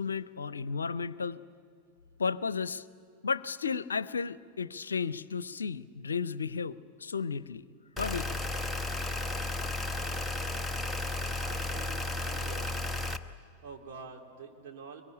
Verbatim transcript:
or environmental purposes, but still I feel it's strange to see dreams behave so neatly. Oh god, the, the, knowl-